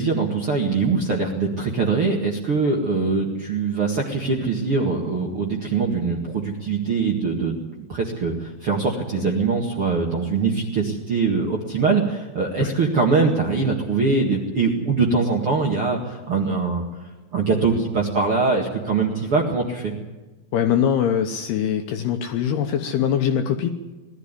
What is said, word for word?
plaisir dans tout ça, il est où? Ça a l'air d'être très cadré. Est-ce que, heu, tu vas sacrifier le plaisir au au détriment d'une productivité et de de presque faire en sorte que tes aliments soient, heu, dans une efficacité, heu, optimale? Heu, est-ce que quand même tu arrives à trouver des et ou de temps en temps il y a un un un gâteau qui passe par là? Est-ce que quand même tu y vas? Comment tu fais? Ouais, maintenant, heu, c'est quasiment tous les jours, en fait, parce que maintenant que j'ai ma copine,